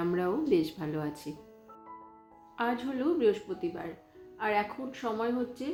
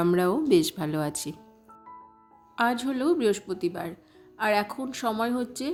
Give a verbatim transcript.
আমরাও বেশ ভালো আছি। আজ হলো বৃহস্পতিবার আর এখন সময় হচ্ছে